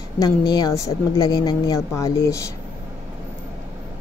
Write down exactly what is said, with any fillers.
ng nails at maglagay ng nail polish.